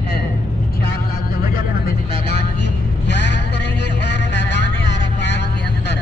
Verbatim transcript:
है। इंशाअल्लाह अज़्ज़ व जल हम इस मैदान की ज़ियारत करेंगे और मैदान